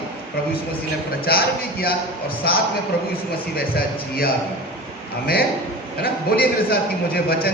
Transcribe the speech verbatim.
प्रभु यीशु मसीह ने प्रचार भी किया और साथ में प्रभु यीशु मसीह वैसा जिया भी। आमीन, है ना। बोलिए मेरे साथ कि मुझे वचन